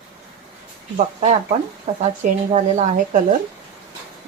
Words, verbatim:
बघताय आपण कसा चेंज झालेला आहे कलर.